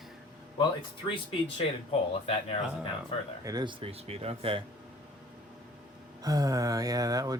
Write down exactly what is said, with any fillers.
Well, it's three-speed shaded pole, if that narrows oh, it down further. It is three-speed, okay. Uh, yeah, that would